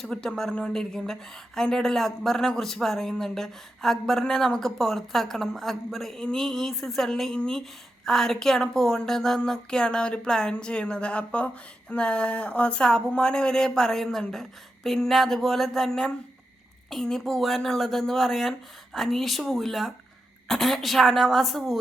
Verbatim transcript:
കുറ്റം പറഞ്ഞുകൊണ്ടിരിക്കുന്നുണ്ട്. അതിൻ്റെ ഇടയിൽ അക്ബറിനെ കുറിച്ച് പറയുന്നുണ്ട്. അക്ബറിനെ നമുക്ക് പുറത്താക്കണം, അക്ബർ ഇനി ഈ സീസണിൽ ഇനി ആരൊക്കെയാണ് പോകേണ്ടതെന്നൊക്കെയാണ് അവർ പ്ലാൻ ചെയ്യുന്നത്. അപ്പോൾ സാബുമാനെ ഇവർ പറയുന്നുണ്ട്. പിന്നെ അതുപോലെ തന്നെ ഇനി പോകാനുള്ളതെന്ന് പറയാൻ അനീഷ് പോവില്ല, ഷാനവാസ് പോവില്ല.